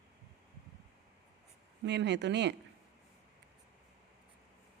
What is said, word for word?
เน้นให้ตัวนี้